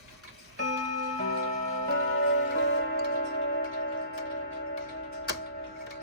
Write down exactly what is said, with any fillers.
(no speech)